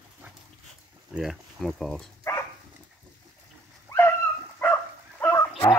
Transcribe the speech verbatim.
Yeah, I'm gonna pause.